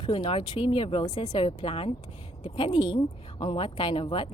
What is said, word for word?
prune or trim your roses or your plant, depending on what kind of what